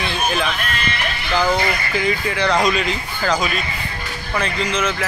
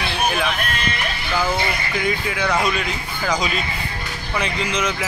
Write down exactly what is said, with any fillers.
এলাম, তাও ক্রেডিট এটা রাহুলেরই। রাহুলই অনেক দিন ধরে প্ল্যান